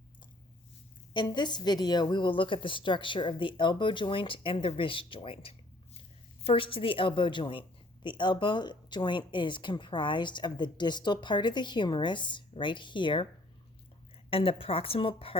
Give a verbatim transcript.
In this video, we will look at the structure of the elbow joint and the wrist joint. First, to the elbow joint. The elbow joint is comprised of the distal part of the humerus, right here, and the proximal part